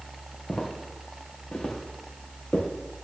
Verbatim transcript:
(no speech)